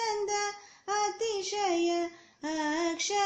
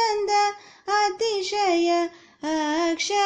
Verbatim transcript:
ಅತಿಶಯ ಅಕ್ಷ